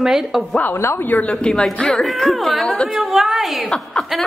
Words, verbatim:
Made. Oh wow, now you're looking like you're I know, cooking I'm all the time. I'm your wife. And